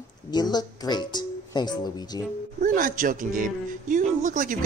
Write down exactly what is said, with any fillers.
You look great. Thanks, Luigi. We're not joking, Gabe. You look like you've